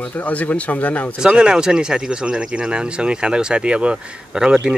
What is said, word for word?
अझै पनि सम्झना आउँछ सम्झना आउँछ नि साथीको सम्झना किन नआउने सँगै खाँदाको साथी अब रगत दिने